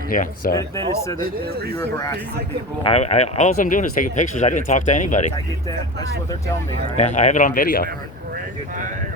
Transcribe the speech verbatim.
Yeah, so. They, they just said that oh, you were harassing people. I, I, all I'm doing is taking pictures. I didn't talk to anybody. I get that. That's what they're telling me. Yeah, I have it on video.